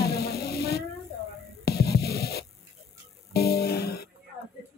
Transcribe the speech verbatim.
(no speech)